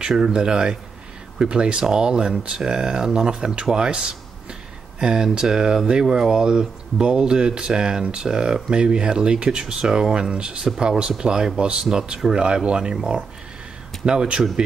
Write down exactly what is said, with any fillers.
sure that I replace all, and uh, none of them twice. And uh, they were all bolted and uh, maybe had leakage or so, and the power supply was not reliable anymore. Now it should be.